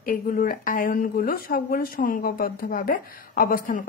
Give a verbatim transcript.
এগুলোর আয়নগুলো সবগুলো সংঘবদ্ধভাবে অবস্থান